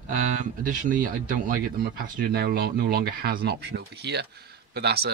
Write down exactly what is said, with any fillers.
Um, additionally, I don't like it that my passenger now lo no longer has an option over here, but that's a